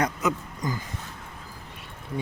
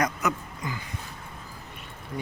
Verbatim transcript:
นี่